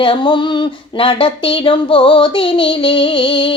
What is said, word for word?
நடத்திடும் போதினிலே